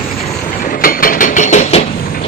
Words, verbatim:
(no speech)